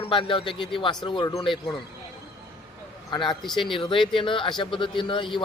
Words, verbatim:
बांधल्या होत्या की ती वासरं ओरडू नयेत म्हणून, आणि अतिशय निर्दयतेनं अशा पद्धतीनं ही